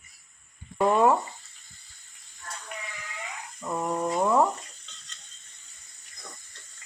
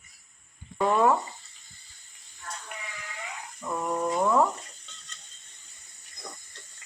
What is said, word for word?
O O